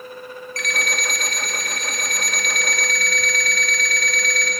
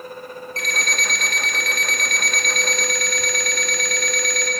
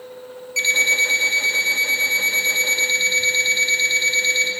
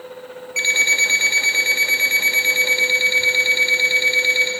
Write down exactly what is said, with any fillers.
(no speech)